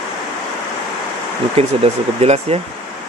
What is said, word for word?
Mungkin sudah cukup jelas ya.